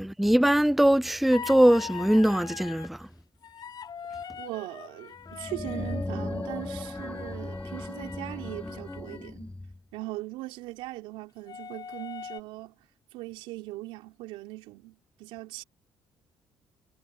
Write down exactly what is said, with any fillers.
你一般都去做什么运动啊？在健身房？我去健身房，但是平时在家里也比较多一点。然后如果是在家里的话，可能就会跟着做一些有氧或者那种比较轻